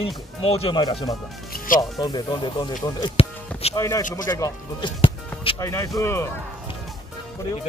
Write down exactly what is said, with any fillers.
ニンニクもうちょい前出してますわ。さあ飛んで飛んで飛んで飛んで、はいナイス、もう一回行こう。はいナイス。これよ